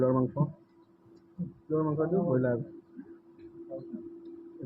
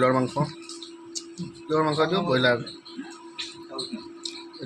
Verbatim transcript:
broiler মাংস broiler মাংস দিওঁ ব্ৰইলাৰ